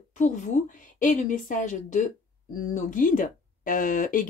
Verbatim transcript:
pour vous et le message de nos guides euh, également.